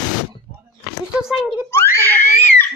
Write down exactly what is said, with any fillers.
Yusuf sen gidip başkalarına